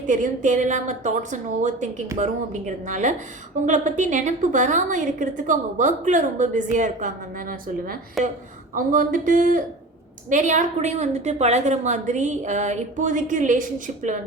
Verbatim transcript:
தெரியும், தேவையில்லாமல் thoughts and over thinking வரும். அப்படிங்கிறதுனால உங்களை பற்றி நினைப்பு வராமல் இருக்கிறதுக்கு அவங்க ஒர்க்கில் ரொம்ப பிஸியாக இருக்காங்கன்னு தான் நான் சொல்லுவேன். அவங்க வந்துட்டு வேறு யார் கூடயும் வந்துட்டு பழகிற மாதிரி இப்போதைக்கு ரிலேஷன்ஷிப்பில் வந்து